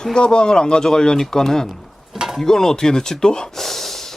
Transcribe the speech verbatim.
손가방을 안 가져가려니까는 이거는 어떻게 넣지 또?